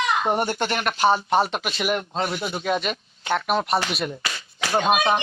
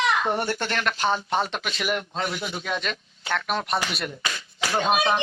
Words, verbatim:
তো আমরা দেখতে পাচ্ছেন একটা ফাল ফালতু একটা ছেলে ঘরের ভিতরে ঢুকে আছে, এক নম্বর ফালতু ছেলে, ভাষা